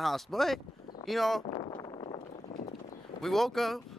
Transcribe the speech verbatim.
house. But, you know, we woke up,